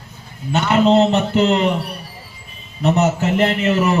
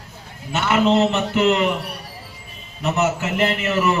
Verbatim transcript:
ನಾನು ಮತ್ತು ನಮ್ಮ ಕಲ್ಯಾಣಿಯವರು